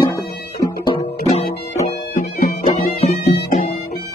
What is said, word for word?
(no speech)